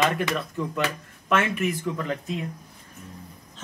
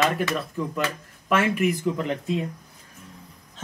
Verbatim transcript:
के दरख्त के ऊपर, पाइन ट्रीज के ऊपर लगती है।